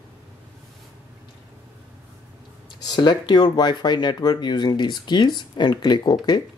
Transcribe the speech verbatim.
Select your Wi-Fi network using these keys and click OK.